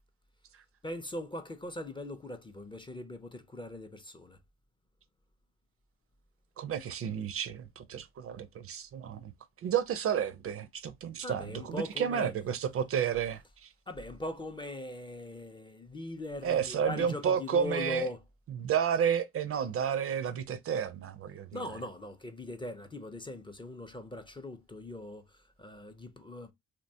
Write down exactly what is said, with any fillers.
Penso un qualche cosa a livello curativo, mi piacerebbe poter curare le persone. Com'è che si dice poter curare le persone? Che dote sarebbe? Sto Vabbè, pensando, un come po' ti come... chiamerebbe questo potere? Vabbè, un po' come leader Eh, nei sarebbe vari un giochi po' di come ruolo. dare, eh no, dare la vita eterna, voglio No, dire. no, no, che vita eterna. Tipo, ad esempio, se uno ha un braccio rotto, io eh, gli,